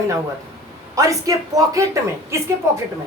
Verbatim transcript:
ना हुआ था। और इसके पॉकेट में, किसके पॉकेट में,